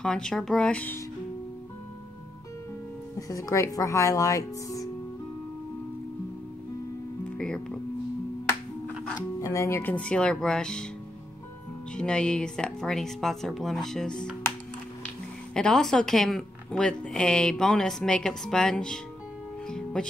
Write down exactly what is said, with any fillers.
contour brush. This is great for highlights. For your, and then your concealer brush. You know you use that for any spots or blemishes. It also came with a bonus makeup sponge, which